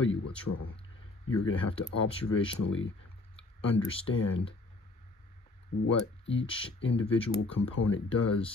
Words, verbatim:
you what's wrong. You're going to have to observationally understand what each individual component does